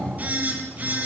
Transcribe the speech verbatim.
(no speech)